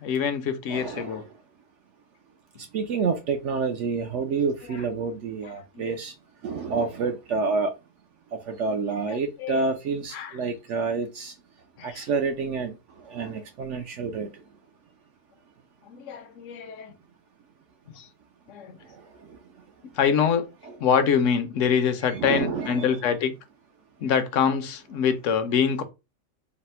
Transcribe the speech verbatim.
even fifty years ago. Speaking of technology, how do you feel about the uh, place of it uh, of it all? Uh, it uh, feels like uh, it's accelerating at an exponential rate. I know what you mean. There is a certain mental fatigue that comes with uh, being